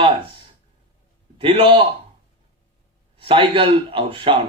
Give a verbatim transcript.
Dilo, Saigal और शान